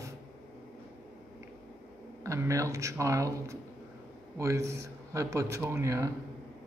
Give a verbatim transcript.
A male child with hypotonia